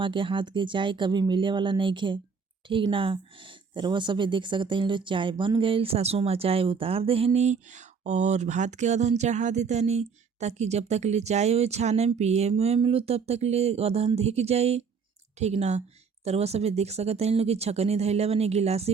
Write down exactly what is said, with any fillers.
के हाथ के चाय कभी मिले वाला नहीं खे, ठीक ना। तो वह सभी देख सकते हैं। लो चाय बन गई, सासू माँ चाय उतार देहनी और भात के अधन चढ़ा देतनी, ताकि जब तक ले चाय वो छाने में पिए में मिलू तब तक ले अधन धिक जाई, ठीक ना। तो वह सभी देख सकते हैं। लोग की छकनी धैले बनी गिलासी